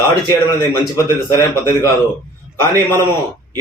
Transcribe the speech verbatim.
దాడి చేయడం అనేది మంచి పద్ధతి, సరైన పద్ధతి కాదు. కానీ మనము